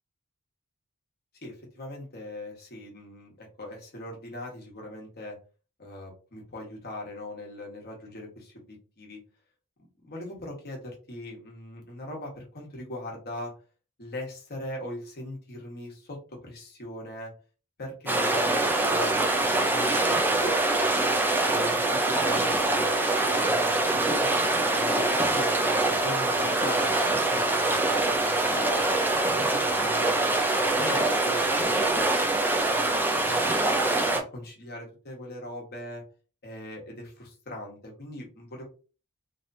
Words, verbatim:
Sì, effettivamente sì, mhmm, ecco, essere ordinati sicuramente, uhm, mi può aiutare, no, nel nel raggiungere questi obiettivi. Mhmm, volevo però chiederti, mhmm, una roba per quanto riguarda l'essere o il sentirmi sotto pressione perché magari, ehm, ho iniziato a effettivamente, ehm, vedere, ehm, proprio delle obiettivi specifici nella nella settimana. Però purtroppo, ehm, non riesco a conciliare tutte quelle robe, ehm, ed è frustrante. Quindi, mhmm, volevo